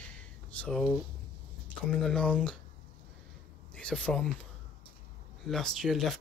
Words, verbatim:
So coming along, these are from last year, left